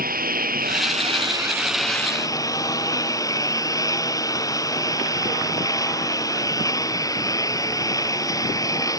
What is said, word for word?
(no speech)